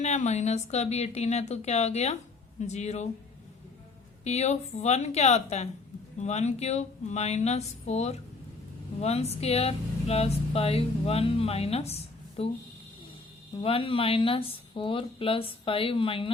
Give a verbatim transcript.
है, माइनस का भी एटीन है, तो क्या आ गया जीरो। पी ऑफ वन क्या आता है, one cube minus four, one square plus five, one minus two, one minus four plus five minus